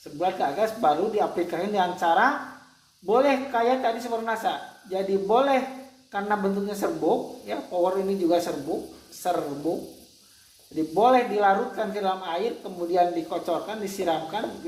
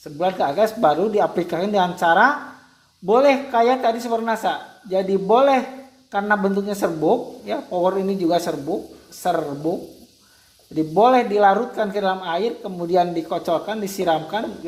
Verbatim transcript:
Sebelah ke atas baru diaplikasikan dengan cara boleh kayak tadi seperti NASA. Jadi boleh karena bentuknya serbuk ya, power ini juga serbuk, serbuk. Jadi boleh dilarutkan ke dalam air, kemudian dikocolkan, disiramkan.